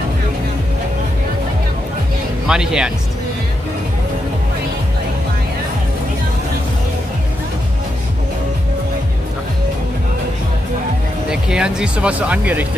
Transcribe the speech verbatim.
Meine ich ernst. Der Kern, siehst du, was so angerichtet